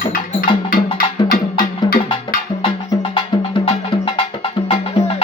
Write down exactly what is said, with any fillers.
(no speech)